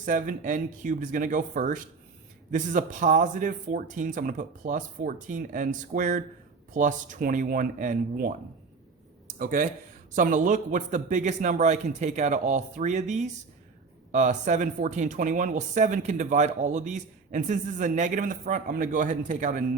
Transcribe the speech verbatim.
seven n cubed is going to go first. This is a positive fourteen, so I'm going to put plus fourteen n squared plus twenty-one n one. Okay, so I'm going to look what's the biggest number I can take out of all three of these. Uh, seven, fourteen, twenty-one. Well, seven can divide all of these. And since this is a negative in the front, I'm going to go ahead and take out a